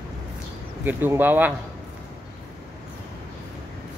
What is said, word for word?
gedung bawah.